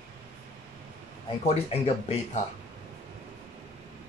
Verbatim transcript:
and call this angle beta.